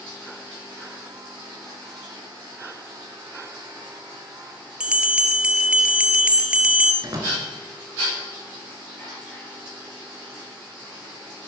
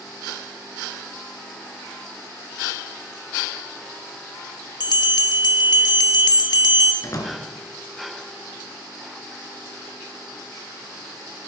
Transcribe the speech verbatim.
(no speech)